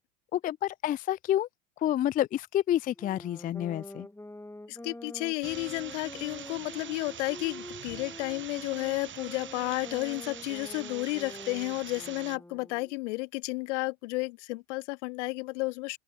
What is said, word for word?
Okay, पर ऐसा क्यों? को मतलब इसके पीछे क्या रीज़न है वैसे? इसके पीछे यही रीज़न था कि उनको मतलब ये होता है कि पीरियड टाइम में जो है पूजा-पाठ और इन सब चीज़ों से दूरी रखते हैं, और जैसे मैंने आपको बताया कि मेरे किचन का जो एक सिंपल सा फंडा है कि मतलब उसमें